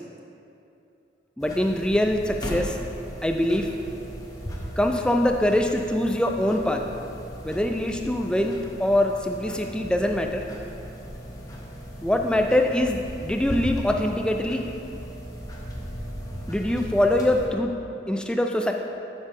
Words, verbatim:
But in real success, I believe, comes from the courage to choose your own path. Whether it leads to wealth or simplicity doesn't matter. What matters is, did you live authentically? Did you follow your truth instead of society?